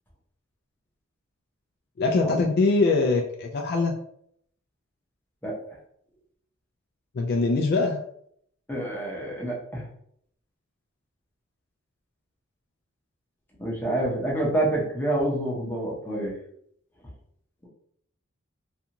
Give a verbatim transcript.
الاكله بتاعتك دي آه، كام حله؟ لا. ما تجننيش بقى. آه لا. مش عارف، الأكلة بتاعتك فيها رز وخضار طيب.